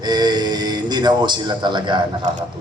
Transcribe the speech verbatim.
eh hindi na ho sila talaga nakakatulong.